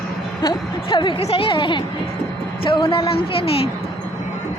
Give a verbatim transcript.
Sabi ko sa'yo eh. Sa una lang siya eh.